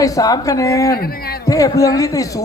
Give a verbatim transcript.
ได้สามคะแนนเทพเรืองฤทธิ์ศู